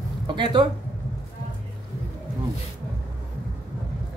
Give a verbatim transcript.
Oke tuh. Hmm.